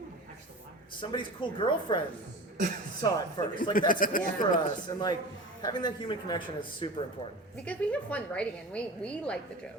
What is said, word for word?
somebody's cool girlfriend saw it first. Like, that's cool yeah. for us. And, like, having that human connection is super important. Because we have fun writing and we, we like the joke.